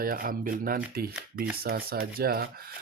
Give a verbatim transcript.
saya ambil nanti. Bisa saja